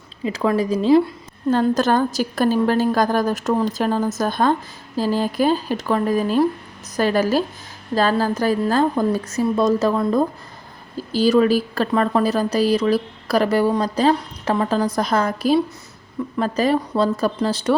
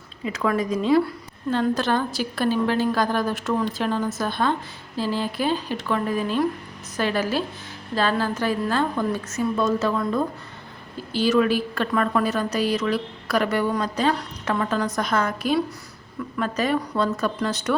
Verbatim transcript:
ಇಟ್ಕೊಂಡಿದ್ದೀನಿ. ನಂತರ ಚಿಕ್ಕ ನಿಂಬೆಹಣ್ಣಿನ ಗಾತ್ರದಷ್ಟು ಹುಣಸೆಹಣ್ಣನ್ನು ಸಹ ನೆನೆಯೋಕ್ಕೆ ಇಟ್ಕೊಂಡಿದ್ದೀನಿ ಸೈಡಲ್ಲಿ. ಇದಾದ ನಂತರ ಇದನ್ನ ಒಂದು ಮಿಕ್ಸಿಂಗ್ ಬೌಲ್ ತೊಗೊಂಡು ಈರುಳ್ಳಿ ಕಟ್ ಮಾಡ್ಕೊಂಡಿರೋಂಥ ಈರುಳ್ಳಿ, ಕರಿಬೇವು ಮತ್ತು ಟೊಮಟೊನ ಸಹ ಹಾಕಿ ಮತ್ತು ಒಂದು ಕಪ್ನಷ್ಟು